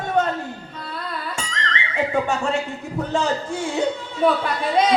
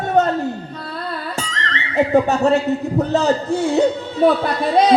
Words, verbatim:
वाली हां ए तो पाखरे की की फुल्ला अछि मो पाखरे